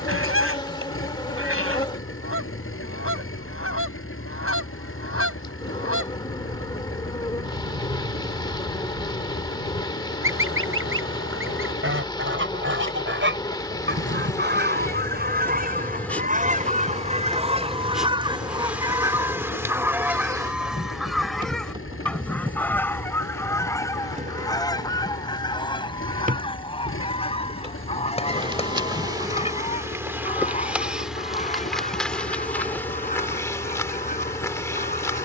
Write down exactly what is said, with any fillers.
(no speech)